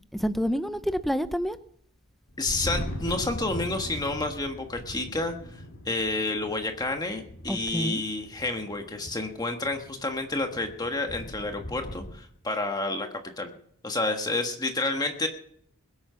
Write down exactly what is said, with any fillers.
¿En Santo Domingo no tiene playa también? San- no Santo Domingo, sino más bien Boca Chica, eh, Lo Guayacane Ok. y Hemingway, que se encuentran justamente la trayectoria entre el aeropuerto para la capital. O sea, es, es literalmente